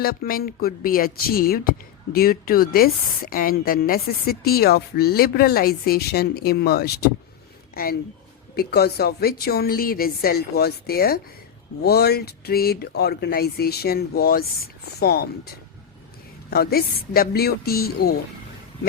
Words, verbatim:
development could be achieved due to this, and the necessity of liberalization emerged, and because of which only result was there, World Trade Organization was formed. Now this W T O